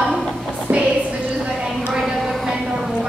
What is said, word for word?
space, which is the Android development or mobile